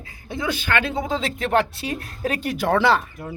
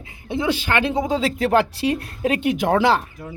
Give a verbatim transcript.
একজন শাইনিং কবুতর দেখতে পাচ্ছি। এটা কি ঝর্ণা?